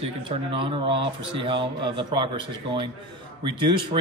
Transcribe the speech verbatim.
You can turn it on or off or see how uh, the progress is going. Reduce